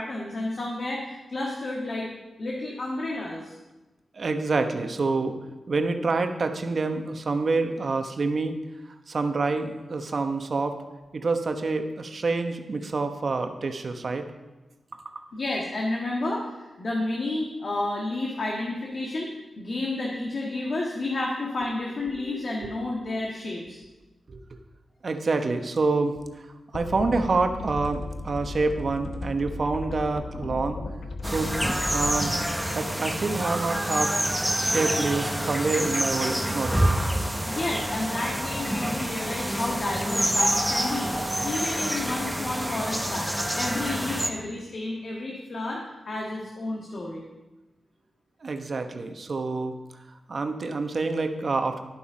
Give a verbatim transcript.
patterns and somewhere clustered like little umbrellas. Exactly. So when we tried touching them, somewhere uh, slimy, some dry, uh, some soft. It was such a strange mix of uh, textures, right? Yes, and remember the mini uh, leaf identification game the teacher gave us? We have to find different leaves and note their shapes. Exactly. So I found a heart uh, uh, shaped one, and you found the lawn. So um, I, I still have not heart shaped leaves somewhere in my old notebook. Yes, and that made me realize how diverse life can be. Even in one small forest patch, every leaf, every stain, every flower has its own story. Exactly. So I'm th- I'm saying like uh, after